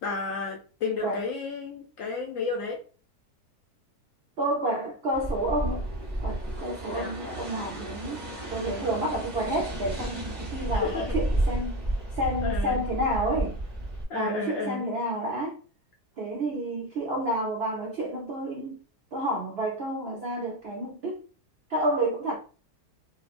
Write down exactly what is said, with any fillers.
Và tìm được Vâng, cái cái người yêu đấy. tôi quẹt cơ số ông ạ. Quẹt cơ số ông, Nào. ông nào thì đúng. Tôi thấy thường bắt là tôi quẹt hết để xong khi vào nói chuyện xem xem Ừ. xem thế nào ấy. Ừ, Vào nói ừ, chuyện ừ. xem thế nào đã. Thế thì khi ông nào mà vào nói chuyện với tôi tôi hỏi một vài câu là ra được cái mục đích. Các ông đấy cũng thật